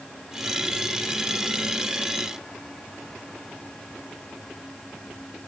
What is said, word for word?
(no speech)